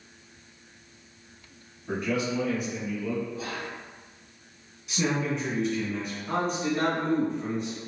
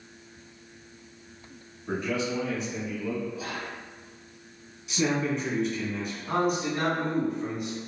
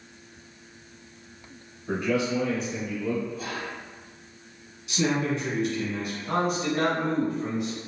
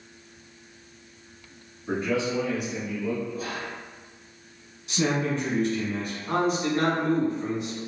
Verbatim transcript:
For just one instant, you looked... Snap introduced him as Hans did not move from his